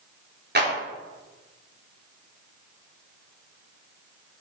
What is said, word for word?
(no speech)